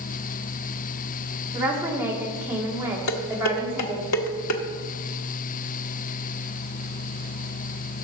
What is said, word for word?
The wrestling magnets came and went. They brought in tickets.